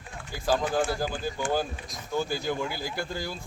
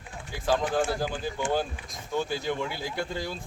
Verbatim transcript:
एक सामना झाला त्याच्यामध्ये पवन तो त्याचे वडील एकत्र येऊन